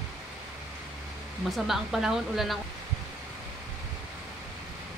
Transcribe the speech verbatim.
Masama ang panahon, ulan ng